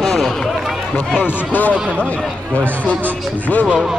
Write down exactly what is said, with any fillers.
The first score tonight was six zero.